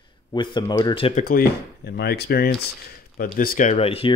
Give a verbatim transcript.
with the motor typically, in my experience. But this guy right here